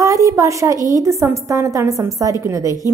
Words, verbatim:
Harry ഭാഷ ഏത് സംസ്ഥാനത്താണ് സംസാരിക്കുന്നത്?